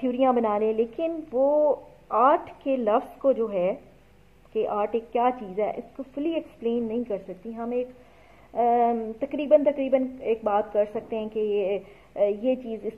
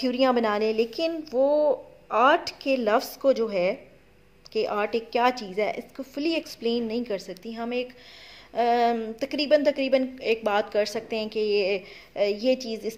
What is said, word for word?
थ्योरियाँ बनाने, लेकिन वो आर्ट के लफ्ज़ को जो है कि आर्ट एक क्या चीज़ है इसको फुली एक्सप्लेन नहीं कर सकती। हम एक तकरीबन तकरीबन एक बात कर सकते हैं कि ये ये चीज़ इस